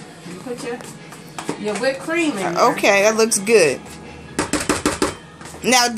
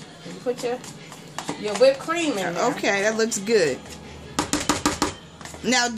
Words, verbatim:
You put your, your whipped cream in there. Okay, that looks good. Now,